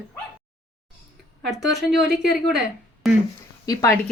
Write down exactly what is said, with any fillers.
അടുത്ത വർഷം ജോലി കയറിക്കൂടെ? ഈ പഠിക്കുന്ന